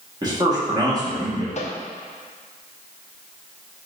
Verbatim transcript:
his first pronouncement